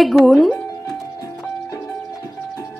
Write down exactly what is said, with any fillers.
বেগুন